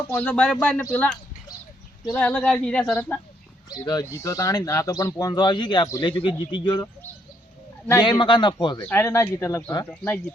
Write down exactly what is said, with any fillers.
પાંચસો બારે બાર ને પેલા પેલા અલગ આવી રહ્યા શરત ના એ તો જીતો તાણી ના તો પણ પાંચસો આવશે કે આ ભૂલે ચૂકી જીતી ગયો તો ના એ મકા નફો છે અરે ના જીતે લગતો ના જીતે